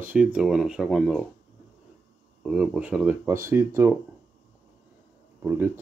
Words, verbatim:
Despacito, bueno, ya cuando lo voy a apoyar despacito, porque esto